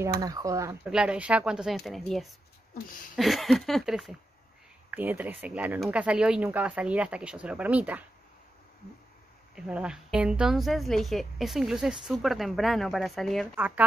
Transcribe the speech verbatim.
Era una joda. Pero claro, ella, ¿cuántos años tenés? diez. trece. Tiene trece, claro. Nunca salió y nunca va a salir hasta que yo se lo permita. Es verdad. Entonces le dije, eso incluso es súper temprano para salir. Acá